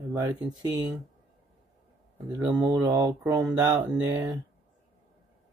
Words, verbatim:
Everybody can see the little motor all chromed out in there.